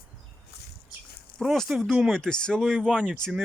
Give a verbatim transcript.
Просто вдумайтесь, село Іванівці не